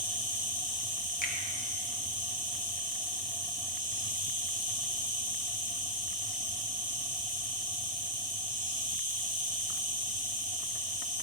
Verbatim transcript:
(no speech)